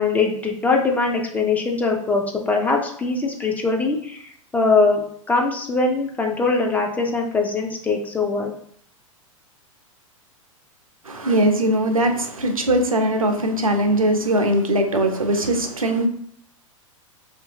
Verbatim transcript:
and it did not demand explanations or proof. So perhaps peace is spiritually uh, comes when control relaxes and presence takes over. Yes, you know, that spiritual surrender often challenges your intellect also, which is strength